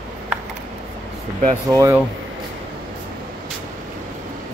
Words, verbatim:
It's the best oil.